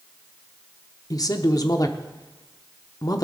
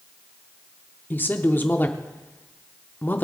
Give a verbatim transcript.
He said to his mother, "Mother,